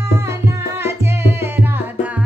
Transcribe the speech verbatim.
(no speech)